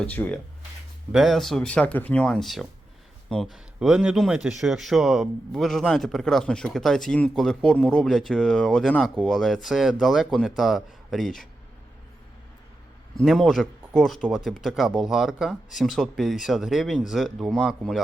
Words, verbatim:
працює. Без всяких нюансів. Ну, ви не думайте, що якщо... Ви ж знаєте прекрасно, що китайці інколи форму роблять одинакову, але це далеко не та річ. Не може коштувати така болгарка сімсот п'ятдесят гривень з двома акумуляторами.